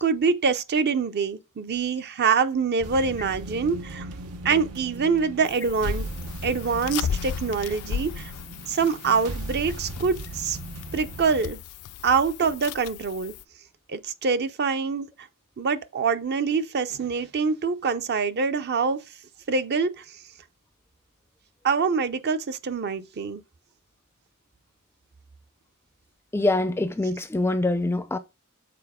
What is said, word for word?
could be tested in way we have never imagined. And even with the advan- advanced technology, some outbreaks could sprinkle out of the control. It's terrifying but ordinarily fascinating to consider how fragile our medical system might be. Yeah, and it makes me wonder, you know,